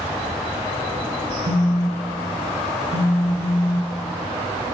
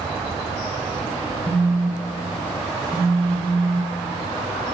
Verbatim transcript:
(no speech)